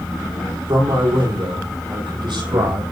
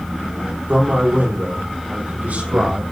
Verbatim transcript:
From my window, I could describe